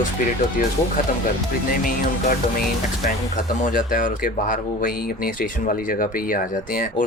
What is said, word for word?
spirit होती है उसको खत्म कर, इतने में ही उनका डोमेन एक्सपेंशन खत्म हो जाता है और उसके बाहर वो वही अपनी स्टेशन वाली जगह पे ही आ जाते हैं और